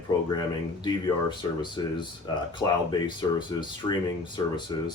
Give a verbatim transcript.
programming, D V R services, uh, cloud-based services, streaming services.